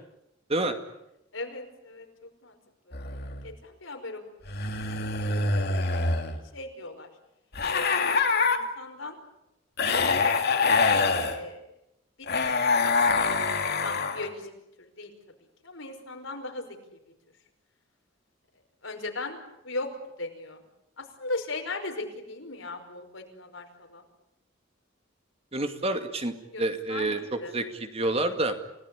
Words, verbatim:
Değil mi? Evet, evet çok mantıklı. Geçen bir haber okumuştum. Şey diyorlar. İnsandan bir biyolojik tür değil tabii ki ama insandan daha zeki bir tür. Önceden bu yoktu deniyor. Aslında şeyler de zeki değil mi ya, bu balinalar falan? Yunuslar için de Yunuslar e, çok zeki diyorlar da